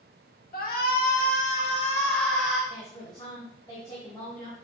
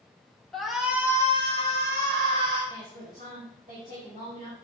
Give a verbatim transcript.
As for the time, they've taken long enough